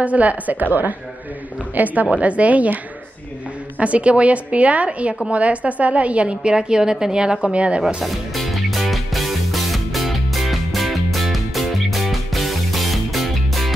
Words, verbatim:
de la secadora. Esta bola es de ella. Así que voy a aspirar y acomodar esta sala y a limpiar aquí donde tenía la comida de Rosalie.